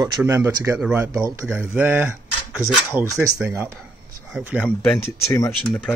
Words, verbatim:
Got to remember to get the right bolt to go there, because it holds this thing up. So hopefully I haven't bent it too much in the process.